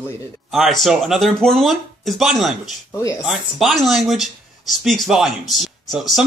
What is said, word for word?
related. All right, so another important one is body language. Oh, yes. All right, so body language speaks volumes. So some